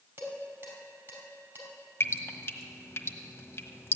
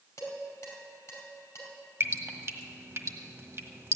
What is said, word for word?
(no speech)